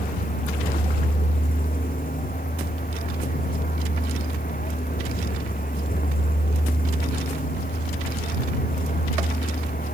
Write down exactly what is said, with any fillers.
(no speech)